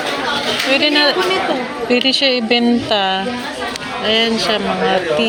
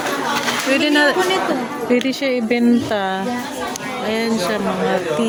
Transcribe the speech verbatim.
Pwede na, pwede siya ibenta. Ayan siya, mga tea.